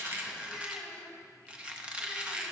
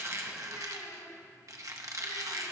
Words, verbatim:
(no speech)